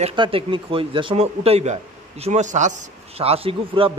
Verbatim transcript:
একটা টেকনিক হয় যে সময় উঠাইবা এই সময় শ্বাস শ্বাস এগু পুরা